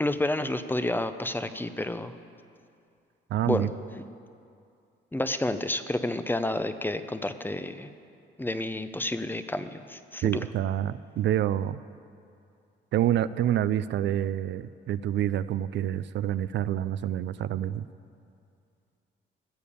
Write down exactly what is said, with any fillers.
Los veranos los podría pasar aquí, pero Ah, bueno, amigo. básicamente eso. Creo que no me queda nada de que contarte de mi posible cambio Sí, o futuro. sea, veo, tengo una, tengo una vista de, de tu vida, cómo quieres organizarla más o menos ahora mismo.